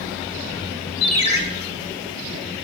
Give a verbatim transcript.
(no speech)